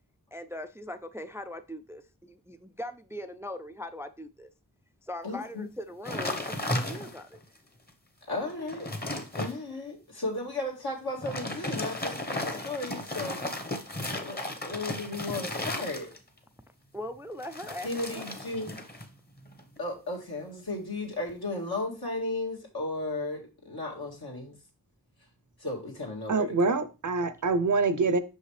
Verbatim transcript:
And uh, she's like, okay, how do I do this? You, you got me being a notary. How do I do this? So I invited her to the room and she knew about it. All right. All right. So then we got to talk about something good. Stories. So let me give you more of a card. Well, we'll let her ask. Do you do, oh, okay. I was going to say, do you, are you doing loan signings or not loan signings? So we kind of know. Uh, well, I, I want to get